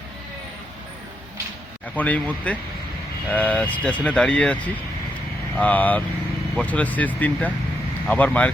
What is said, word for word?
এখন এই মুহূর্তে স্টেশনে দাঁড়িয়ে আছি, আর বছরের শেষ দিনটা আবার মায়ের